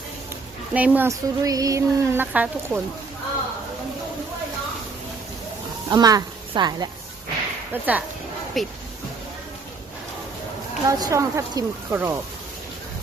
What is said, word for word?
ในเมืองสุรินทร์นะคะทุกคนเอามาสายแล้วก็จะปิดเราช่องทับทิมกรอบ